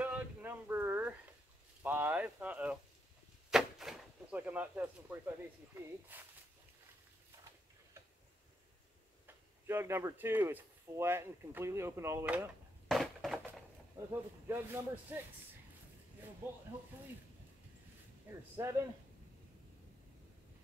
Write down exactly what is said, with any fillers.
Jug number five. Uh-oh. Looks like I'm not testing forty-five A C P. Jug number two is flattened, completely open all the way up. Let's hope it's jug number six. We have a bullet, hopefully. Here's seven.